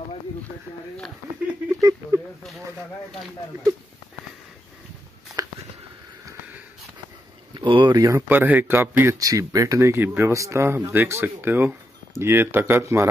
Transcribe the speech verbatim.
रुपये और यहाँ पर है काफी अच्छी बैठने की व्यवस्था, देख सकते हो। ये तख्त महाराज